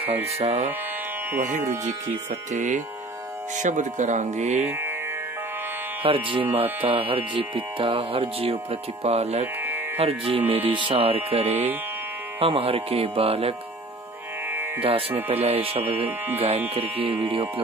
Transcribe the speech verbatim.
खालसा वाहिगुरु जी की फतेह। शब्द करांगे। हर जी माता हर जी पिता हर जीव प्रतिपालक हर जी मेरी सार करे हम हर के बालक। दास ने पहले शब्द गायन करके वीडियो